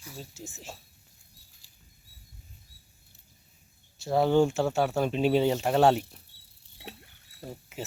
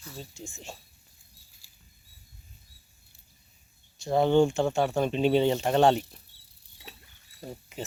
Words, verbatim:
పెట్టేసి చాలా రోజుల తర్వాత ఆడుతాను పిండి మీద ఇలా తగలాలి. ఓకే.